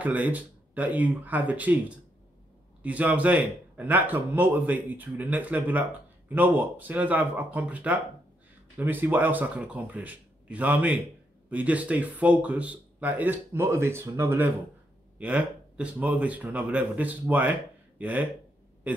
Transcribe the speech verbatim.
accolades that you have achieved. You see what I'm saying? And that can motivate you to the next level. Like, you know what? Since as I've accomplished that, let me see what else I can accomplish. You know what I mean? But you just stay focused. Like, it just motivates to another level. Yeah? Just motivates to another level. This is why, yeah,